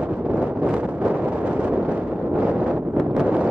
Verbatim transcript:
(no speech)